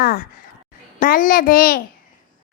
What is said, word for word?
நல்லது.